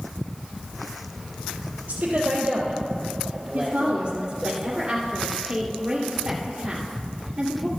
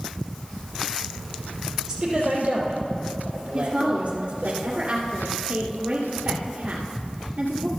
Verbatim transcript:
It's because I don't. His followers in this place ever afterwards paid great respect to Cat, and support